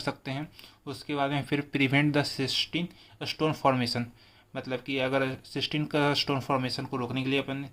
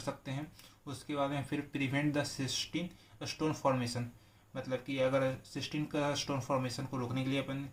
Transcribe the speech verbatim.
सकते हैं। उसके बाद में फिर prevent the cysteine stone formation, मतलब कि अगर सिस्टीन का स्टोन फॉर्मेशन को रोकने के लिए अपन